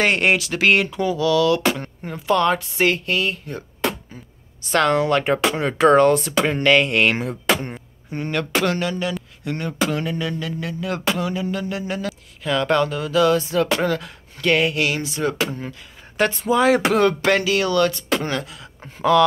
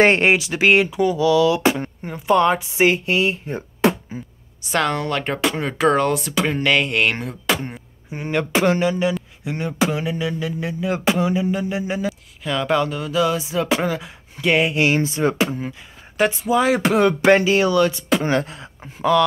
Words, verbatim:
Age to be cool, Foxy, sound like a girl's name. How about those games? That's why Bendy looks